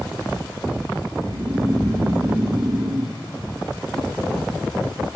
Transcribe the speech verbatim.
(no speech)